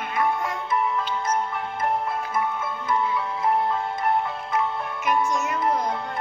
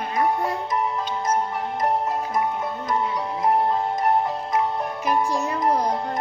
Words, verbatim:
(no speech)